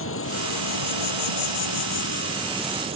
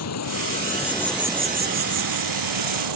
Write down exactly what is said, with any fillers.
(no speech)